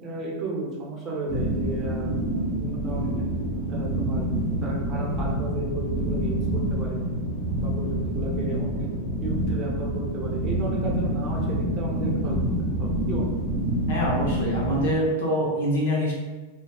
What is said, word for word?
আ একটু সমস্যা হয়ে যায় যে আ বিভিন্ন ধরনের আ তোমার তারা খারাপ কাজ-বাজে এই প্রযুক্তিগুলোকে ইউজ করতে পারে বা প্রযুক্তিগুলোকে অন্যের বিরুদ্ধে ব্যবহার করতে পারে। এই ধরনের কাজ যেন না হয় সেদিকটাও আমাদেরকে সচেতন থাকতে হবে। কি বলো? হ্যাঁ, অবশ্যই। আমাদের তো ইঞ্জিনিয়ারিং